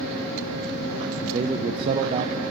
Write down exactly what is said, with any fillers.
David would settle back